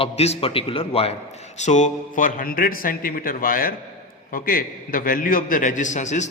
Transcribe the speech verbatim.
of this particular wire. So for one hundred centimeter wire, okay, the value of the resistance is